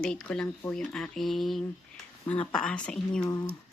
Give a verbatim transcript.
Update ko lang po yung aking mga paa sa inyo.